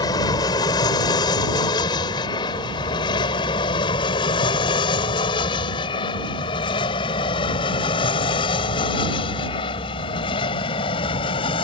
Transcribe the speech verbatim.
(no speech)